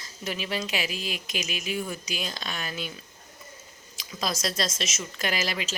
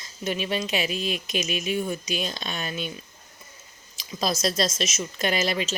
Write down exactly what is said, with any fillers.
दोन्ही पण कॅरी केलेली होती आणि पावसात जास्त शूट करायला भेटला